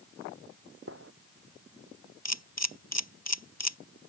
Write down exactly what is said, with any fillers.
(no speech)